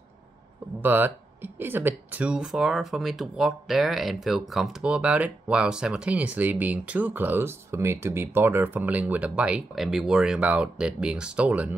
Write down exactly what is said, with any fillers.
but it's a bit too far for me to walk there and feel comfortable about it, while simultaneously being too close for me to be bothered fumbling with a bike and be worrying about it being stolen